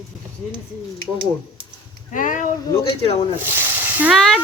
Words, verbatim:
হ্যাঁ, লোকেই চেরা মনে আছে। হ্যাঁ।